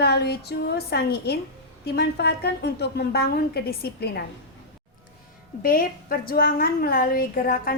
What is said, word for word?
melalui Cu Sangiin dimanfaatkan untuk membangun kedisiplinan. B. Perjuangan melalui gerakan